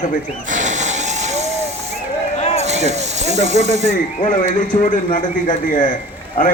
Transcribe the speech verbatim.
இந்த கூட்டத்தை கோல எழுச்சியோடு நடத்தி காட்டிய